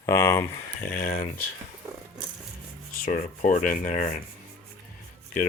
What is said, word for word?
um, and sort of pour it in there and